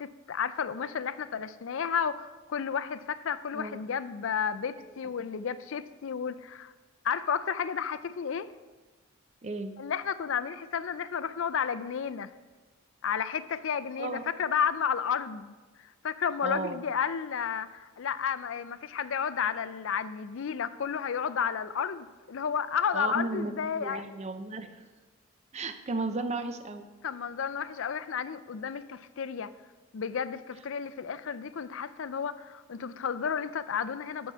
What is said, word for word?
تت- عارفه القماشه اللي احنا فرشناها، وكل واحد فاكره كل واحد مم. جاب بيبسي واللي جاب شيبسي وال... عارفه اكتر حاجه ضحكتني ايه؟ ايه؟ اللي احنا كنا عاملين حسابنا ان احنا نروح نقعد على جنينه، على حته فيها جنينه. اه فاكره بقى قعدنا على الارض. فاكره اما الراجل جه اه قال آه، لا ما ما فيش حد يقعد على ال- على النجيله، كله هيقعد على الارض. اللي هو اقعد على اه الارض ازاي يعني؟ يعني والله كان منظرنا وحش قوي. كان منظرنا وحش قوي. احنا قاعدين قدام الكافيتيريا، بجد الكافيتيريا اللي في الاخر دي كنت حاسه اللي هو انتوا بتهزروا ان انتوا هتقعدونا هنا؟ بس